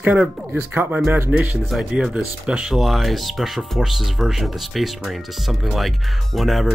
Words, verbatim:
Kind of just caught my imagination, this idea of this specialized special forces version of the Space Marines. It's something like whenever